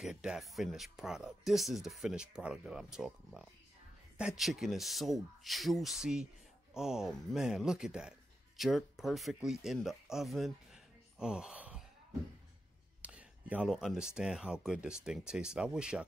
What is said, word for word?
get that finished product. This is the finished product that I'm talking about. That chicken is so juicy. Oh man, look at that. Jerk perfectly in the oven. Oh, y'all don't understand how good this thing tasted. I wish y'all